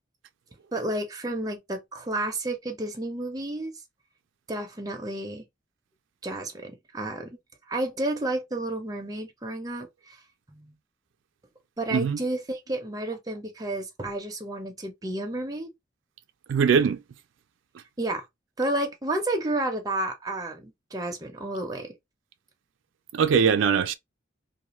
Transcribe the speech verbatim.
But like from like the classic Disney movies, definitely Jasmine. Um, I did like The Little Mermaid growing up, but I Mm-hmm. do think it might have been because I just wanted to be a mermaid. Who didn't? Yeah. But like once I grew out of that, um, Jasmine all the way. Okay, yeah, no, no.